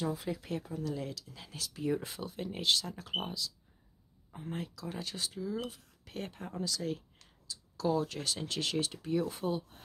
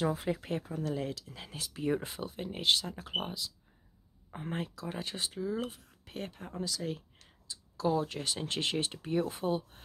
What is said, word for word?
snowflake paper on the lid, and then this beautiful vintage Santa Claus. Oh my god, I just love that paper, honestly. It's gorgeous, and she's used a beautiful